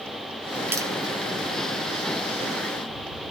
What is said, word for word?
(no speech)